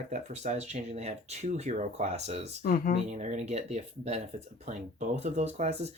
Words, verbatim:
that for size changing they have two hero classes, mm-hmm. meaning they're going to get the benefits of playing both of those classes.